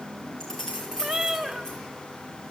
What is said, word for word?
(no speech)